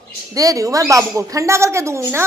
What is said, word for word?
दे रही हूँ मैं बाबू को, ठंडा करके दूंगी ना।